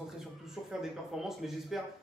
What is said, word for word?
Surtout sur faire des performances, mais j'espère